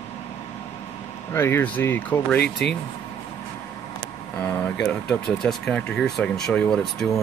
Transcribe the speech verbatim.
Alright, here's the Cobra eighteen. Uh, I got it hooked up to a test connector here so I can show you what it's doing.